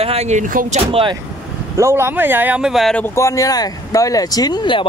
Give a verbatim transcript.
hai nghìn không trăm mười. Lâu lắm rồi nhà em mới về được một con như thế này. Đời lẻ chín, lẻ bảy.